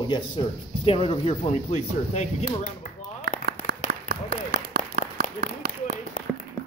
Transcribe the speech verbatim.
Yes, sir. Stand right over here for me, please, sir. Thank you. Give him a round of applause. Okay. Your new choice